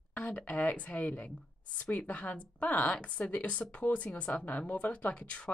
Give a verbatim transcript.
and exhaling. Sweep the hands back so that you're supporting yourself now, more of like a